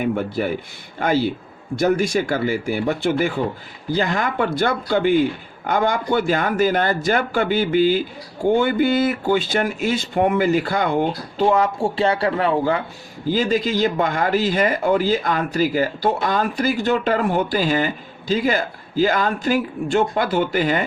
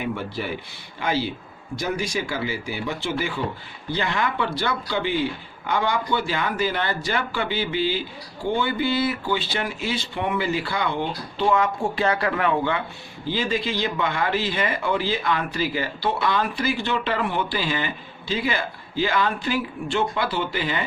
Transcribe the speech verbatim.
Time बच जाए। आइए जल्दी से कर लेते हैं बच्चों। देखो यहाँ पर जब कभी, अब आपको ध्यान देना है, जब कभी भी कोई भी क्वेश्चन इस फॉर्म में लिखा हो तो आपको क्या करना होगा, ये देखिए ये बाहरी है और ये आंतरिक है। तो आंतरिक जो टर्म होते हैं, ठीक है, ये आंतरिक जो पद होते हैं